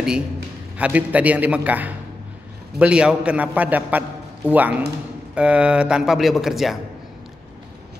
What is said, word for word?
Tadi Habib tadi yang di Mekah, beliau kenapa dapat uang e, tanpa beliau bekerja?